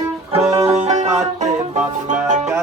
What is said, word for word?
খোপাতে বাবলা